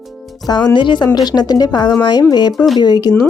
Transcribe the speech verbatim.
സൗന്ദര്യ സംരക്ഷണത്തിൻ്റെ ഭാഗമായും വേപ്പ് ഉപയോഗിക്കുന്നു.